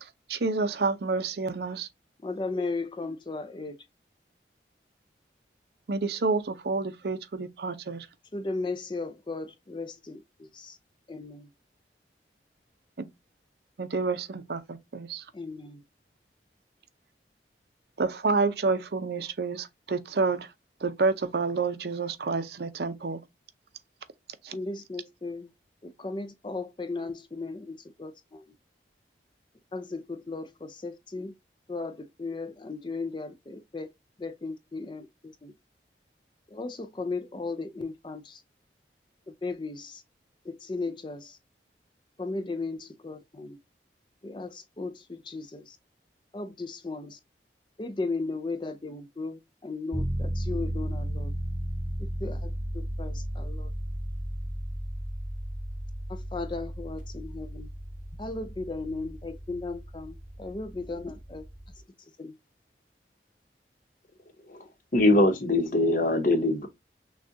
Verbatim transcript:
Jesus, have mercy on us. Mother Mary, come to our aid. May the souls of all the faithful departed, through the mercy of God, rest in peace. Amen. May they rest in perfect peace. Amen. The five joyful mysteries. The third, the birth of our Lord Jesus Christ in the temple. In this mystery, we commit all pregnant women into God's hand. We ask the good Lord for safety throughout the period and during their birthing season. We also commit all the infants, the babies, the teenagers, commit them into God's hand. We ask, O sweet Jesus, help these ones. Lead them in a way that they will grow and know that you alone are Lord. If we ask through Christ our Lord. Our Father who art in heaven, hallowed be thy name, thy kingdom come, thy will be done on earth as it is in heaven. Give us this day our daily bread.